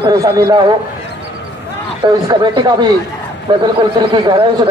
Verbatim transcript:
परेशानी ना हो। तो इस कमेटी का भी मैं बिल्कुल दिल की गहराई से